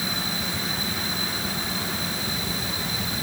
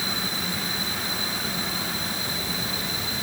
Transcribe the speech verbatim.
(no speech)